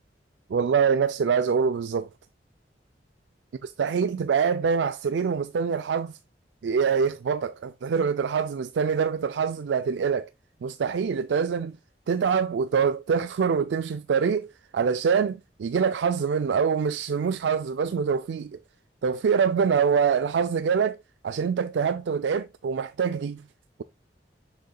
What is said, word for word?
والله نفس اللي عايز اقوله بالظبط. مستحيل تبقى قاعد نايم على السرير ومستني الحظ ي- يخبطك. انت درجة الحظ مستني درجة الحظ اللي هتنقلك. مستحيل. انت لازم تتعب وتقعد تحفر وتمشي في طريق علشان يجيلك حظ منه، او مش مش حظ بس، اسمه توفيق. توفيق ربنا. هو الحظ جالك عشان انت اجتهدت وتعبت ومحتاج دي.